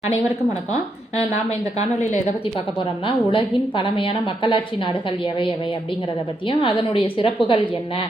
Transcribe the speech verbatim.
அனைவருக்கும் வணக்கம். நாம் இந்த காணொலியில் எதை பற்றி பார்க்க போகிறோம்னா, உலகின் பழமையான மக்களாட்சி நாடுகள் எவை எவை அப்படிங்கிறத பற்றியும் அதனுடைய சிறப்புகள் என்ன